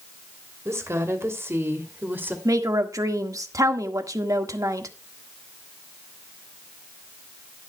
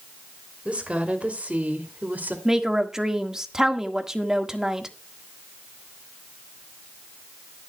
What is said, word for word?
This god of the sea, who was the maker of dreams, tell me what you know tonight.